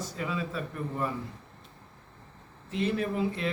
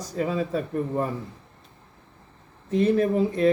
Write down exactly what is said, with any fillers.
এখানে থাকবে ওয়ান, তিন এবং এক